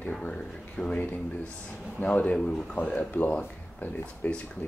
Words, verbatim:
They were curating this, nowadays we would call it a blog, but it's basically